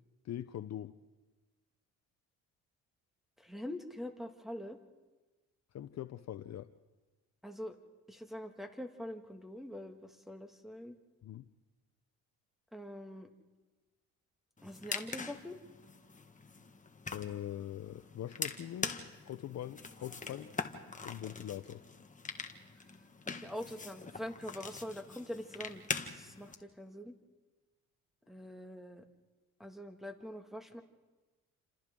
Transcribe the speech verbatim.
D. Kondom. Fremdkörperfalle? Fremdkörperfalle, ja. Also, ich würde sagen, auf gar keinen Fall im Kondom, weil was soll das sein? Mhm. Ähm, was sind die anderen Sachen? Äh, Waschmaschine, Autobahn, Autotank und Ventilator. Okay, Autotank, Fremdkörper, was soll, da kommt ja nichts dran. Das macht ja keinen Sinn. Äh, also dann bleibt nur noch Waschmaschine.